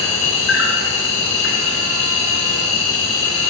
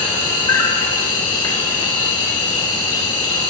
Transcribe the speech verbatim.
(no speech)